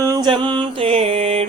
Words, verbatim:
தஞ்சம் தேடும்